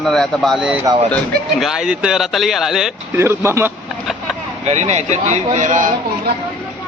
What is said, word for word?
आता बाले गावात गाय तिथं रताली घ्यायला आले मामा घरी न्यायच्या ती